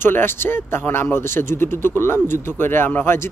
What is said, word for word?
চলে আসছে, তখন আমরা ওদের সাথে যুদ্ধ টুদ্ধ করলাম, যুদ্ধ করে আমরা হয়